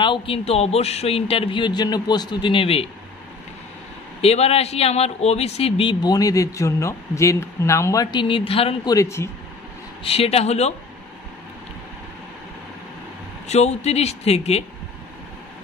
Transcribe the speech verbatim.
তাও কিন্তু অবশ্যই ইন্টারভিউর জন্য প্রস্তুতি নেবে। এবার আসি আমার ওবিসি বি বোনেদের জন্য যে নাম্বারটি নির্ধারণ করেছি সেটা হলো চৌত্রিশ থেকে